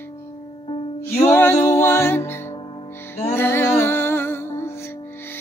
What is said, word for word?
You're the one that I love.